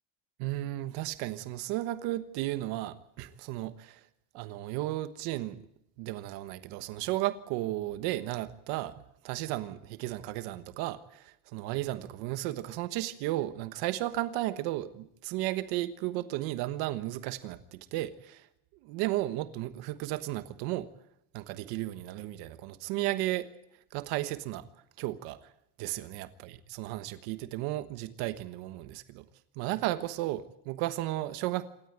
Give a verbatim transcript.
うーん、確かにその数学っていうのは、その、あの、幼稚園では習わないけど、その小学校で習った足し算、引き算、掛け算とか、その割り算とか分数とか、その知識を、なんか最初は簡単やけど、積み上げていくごとにだんだん難しくなってきて、でももっと複雑なこともなんかできるようになるみたいな、この積み上げが大切な教科ですよね、やっぱり。その話を聞いてても実体験でも思うんですけど。まあだからこそ、僕はその小学